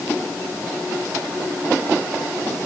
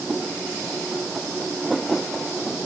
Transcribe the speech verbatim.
(no speech)